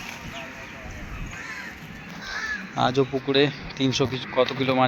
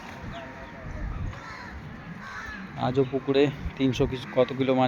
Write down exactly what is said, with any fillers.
আজও পুকুরে তিনশো কত কিলো মাছ